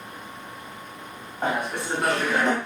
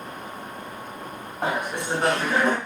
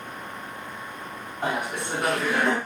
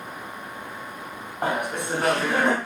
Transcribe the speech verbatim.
Aynen, sesini